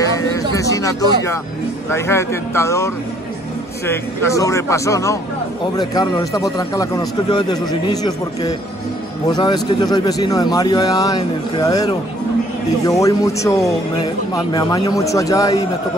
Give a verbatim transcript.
es vecina tuya, la hija de Tentador, se la sobrepasó, ¿no? Hombre, Carlos, esta potranca la conozco yo desde sus inicios porque vos sabes que yo soy vecino de Mario allá en el criadero y yo voy mucho, me, me amaño mucho allá y me tocó